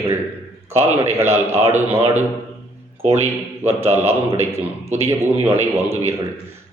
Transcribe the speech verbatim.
கால்நடைகளால் ஆடு மாடு கோழி இவற்றால் லாபம் கிடைக்கும். புதிய பூமி மனை வாங்குவீர்கள்.